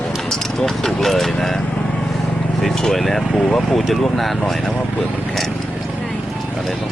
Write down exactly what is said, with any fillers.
ลวกสุกเลยนะสวยๆเลยนะปูว่าปูจะลวกนานหน่อยนะเพราะเปลือกมันแข็งอะไรต้อง